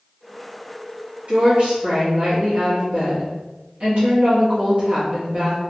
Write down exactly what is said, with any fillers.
George sprang lightly out of bed, and turned on the cold tap in the bath.